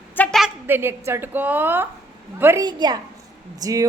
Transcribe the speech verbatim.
ચટાક દઈને એક ચટકો ભરી ગયા. જે